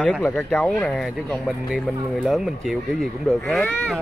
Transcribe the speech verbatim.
Nhất là các cháu nè, chứ còn mình thì mình người lớn mình chịu kiểu gì cũng được hết.